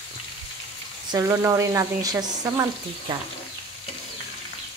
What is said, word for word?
So, lunurin natin siya sa mantika.